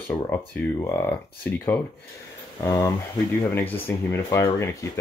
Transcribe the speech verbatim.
So we're up to uh, city code. Um, we do have an existing humidifier. We're going to keep that.